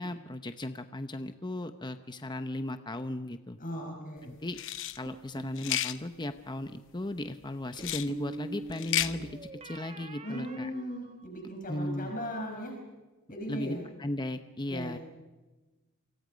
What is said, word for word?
Ya project jangka panjang itu, eee, kisaran lima tahun gitu. Oh, oke. Nanti kalau kisaran lima tahun tuh tiap tahun itu dievaluasi dan dibuat lagi planning yang lebih kecil-kecil lagi gitu loh, Kak. Mmm, dibikin Mhm. cabang-cabang ya, jadinya Lebih ya? diperpendek, iya. Iya.